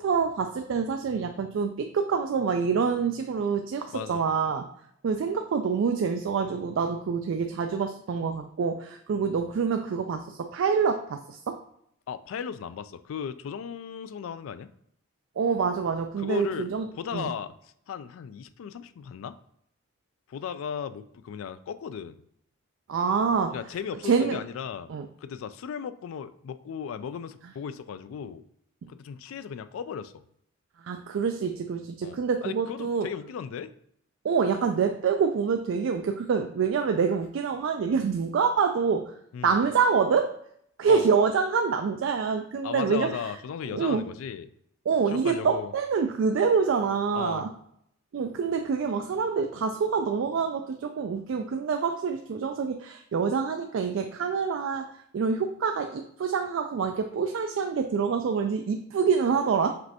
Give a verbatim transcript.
포스터 봤을 때는 사실 약간 좀 B급 감성 막 이런 식으로 맞아. 찍었었잖아. 그 생각보다 너무 재밌어 가지고 나도 그거 되게 자주 봤었던 것 같고. 그리고 너 그러면 그거 봤었어? 파일럿 봤었어? 아, 파일럿은 안 봤어. 그 조정석 나오는 거 아니야? 어, 맞아, 맞아. 근데 그거를 조정, 응. 보다가 한, 한 이십 분, 삼십 분 봤나? 보다가 못, 그 뭐냐, 껐거든. 아, 그러니까 재미없어서 끈게 쟤는, 아니라 응. 그때 나 술을 먹고 뭐- 먹고 아, 먹으면서 보고 있어가지고 그때 좀 취해서 그냥 꺼버렸어. 아, 그럴 수 있지, 그럴 수 있지. 어. 근데 아니 그것도 되게 그것도 웃기던데? 어, 약간 뇌 빼고 보면 되게 웃겨. 그러니까 왜냐면 내가 웃기다고 하는 얘기가 누가 봐도 음. 남자거든? 그냥 어. 여장한 남자야. 아, 근데 맞아, 왜냐, 맞아. 조성석이 여장하는 어, 거지. 어, 이게 주목하려고. 떡대는 어. 그대로잖아. 어, 근데 그게 막 사람들이 다 속아 넘어가는 것도 조금 웃기고. 근데 확실히 조정석이 여장하니까 이게 카메라 이런 효과가 이쁘장하고 막 이렇게 뽀샤시한 게 들어가서 그런지 이쁘기는 하더라.